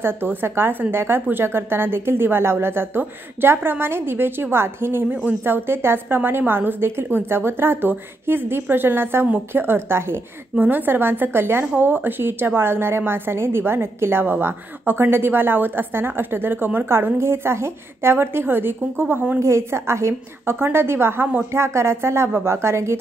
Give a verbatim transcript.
जातो। सकाळ संध्याकाळ पूजा करताना देखील दिवा लावला जातो। ज्याप्रमाणे दिवेची वात ही नेहमी उंचावते त्याचप्रमाणे माणूस देखील उंचावत राहतो, हीच दीप प्रज्वलनाचा मुख्य अर्थ आहे। म्हणून सर्वांचं कल्याण होवो अशी इच्छा बाळगणाऱ्या माणसाने दिवा नक्की लावावा। अखंड दिवा लावत असताना अष्टदल कमळ काढून घ्यायचं आहे, त्यावरती हळदी कुंकू वाहून घ्यायचं आहे। अखंड दिवा हा मोठ्या आकाराचा लावावा, कारण की